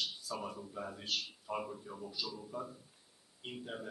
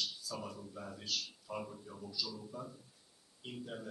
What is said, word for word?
szabadon bázis alkotja a voksolókat, internet